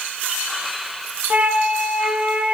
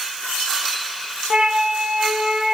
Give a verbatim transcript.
(no speech)